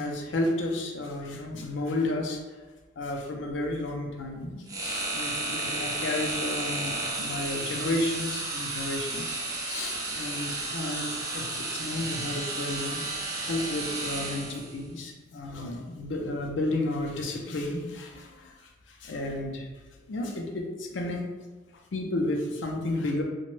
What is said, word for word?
has helped us, uh, you know, mold us uh, from a very long time. It has carried on by generations and generations, and uh, it's, it's known how to help with uh, mental peace, um, bu- uh, building our discipline, and yeah, it, it's connect people with something bigger